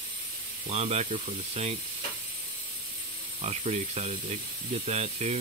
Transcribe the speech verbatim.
linebacker for the Saints. I was pretty excited to get that too.